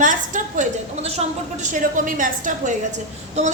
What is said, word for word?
Matched up হয়ে যায়, তোমাদের সম্পর্কটা সেরকমই ম্যাচড আপ হয়ে গেছে। তোমাদের